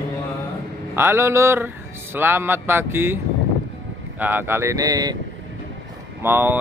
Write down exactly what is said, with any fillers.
Halo Lur, selamat pagi. Nah, kali ini mau